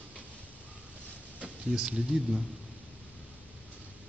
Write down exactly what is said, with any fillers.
Если видно.